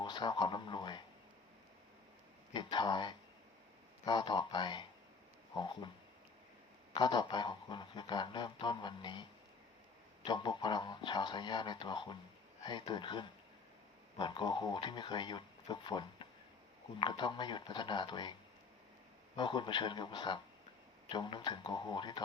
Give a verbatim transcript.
สร้างความร่ำรวยปิดท้ายก้าวต่อไปของคุณก้าวต่อไปของคุณคือการเริ่มต้นวันนี้จงปลุกพลังชาวไซย่าในตัวคุณให้ตื่นขึ้นเหมือนโกคูที่ไม่เคยหยุดฝึกฝนคุณก็ต้องไม่หยุดพัฒนาตัวเองเมื่อคุณเผชิญกับอุปสรรคจงนึกถึงโกคูที่